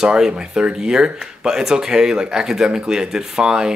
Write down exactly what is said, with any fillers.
Sorry, my third year, but it's okay. Like academically I did fine.